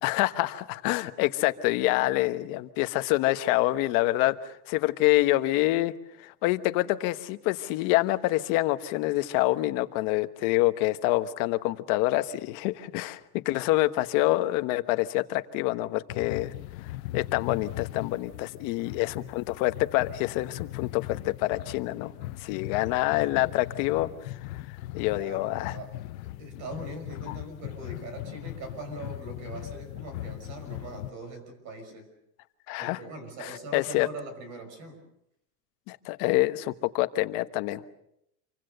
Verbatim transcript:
Exacto, y ya le ya empieza a sonar Xiaomi, la verdad. Sí, porque yo vi. Oye, te cuento que sí, pues sí, ya me aparecían opciones de Xiaomi, ¿no? Cuando te digo que estaba buscando computadoras y incluso me pareció, me pareció atractivo, ¿no? Porque es tan bonitas, tan bonitas. Y es un punto fuerte para, y ese es un punto fuerte para China, ¿no? Si gana el atractivo, yo digo, ah, Estados Unidos está intentando perjudicar a China y capaz lo, lo que va a hacer es como afianzarlo más a todos estos países. Porque bueno, esa, esa no es no era cierto. la primera opción. Eh, es un poco a temer también.